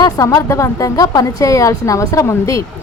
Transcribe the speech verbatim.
సమర్థవంతంగా పనిచేయాల్సిన అవసరం ఉంది.